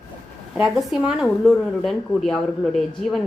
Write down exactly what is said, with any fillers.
ரகசியமான உள்ளுணர்வுடன் கூடிய அவர்களுடைய ஜீவன்